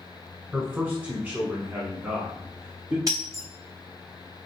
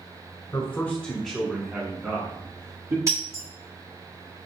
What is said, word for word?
her first two children having died.